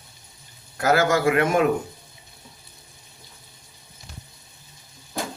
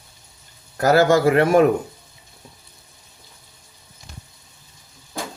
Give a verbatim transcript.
కరివేపాకు రెమ్మలు,